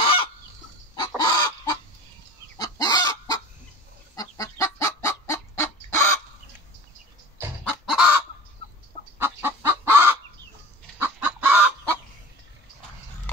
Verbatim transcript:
(no speech)